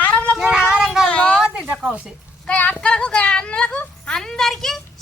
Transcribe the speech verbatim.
ఆరంలో తింటా కౌసి అక్కలకు అన్నలకు అందరికి